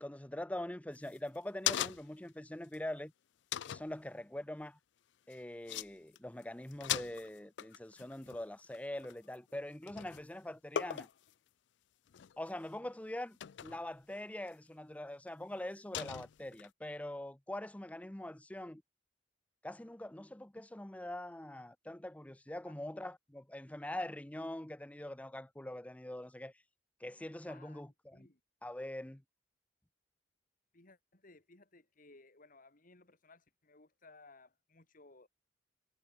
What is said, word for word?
cuando se trata de una infección. Y tampoco he tenido, por ejemplo, muchas infecciones virales, que son las que recuerdo más, eh, los mecanismos de, de inserción dentro de la célula y tal. Pero incluso en las infecciones bacterianas, o sea, me pongo a estudiar la bacteria, su naturaleza, o sea, me pongo a leer sobre la bacteria, pero ¿cuál es su mecanismo de acción? Casi nunca, no sé por qué eso no me da tanta curiosidad como otras como enfermedades de riñón que he tenido, que tengo cálculo, que he tenido no sé qué, que si entonces me pongo a buscar, a ver. Fíjate, fíjate que, bueno, a mí en lo personal sí me gusta mucho